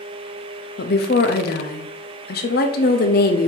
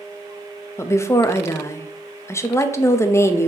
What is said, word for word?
But before I die, I should like to know the name you